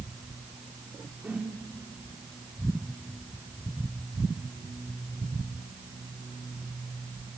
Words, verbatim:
(no speech)